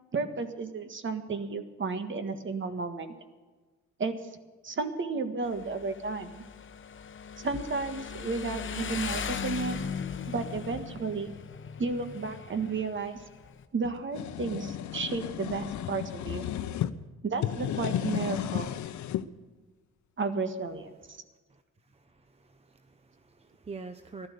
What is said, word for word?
Purpose isn't something you find in a single moment. It's something you build over time, sometimes without even noticing it, but eventually you look back and realize the hard things shape the best parts of you. That's the quiet miracle of resilience. Yes, correct.